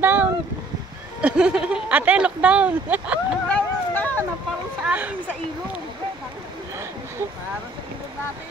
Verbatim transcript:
Down. Ate, look down. Look down, look down. Parang sa amin sa ilog. Parang sa ilog natin.